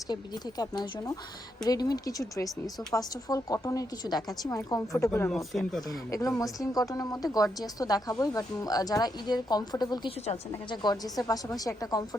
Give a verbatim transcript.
আজকে বিডি থেকে আপনাদের জন্য রেডিমেড কিছু ড্রেস নিই। সো ফার্স্ট অফ অল কটনের কিছু দেখাচ্ছি, মানে কমফোর্টেবলের মধ্যে। এগুলো মসলিন কটনের মধ্যে, গর্জিয়াস তো দেখাবোই, বাট যারা ঈদের কমফোর্টেবল কিছু চাচ্ছেন, দেখা যায় গর্জিয়াসের পাশাপাশি একটা কমফোর্ট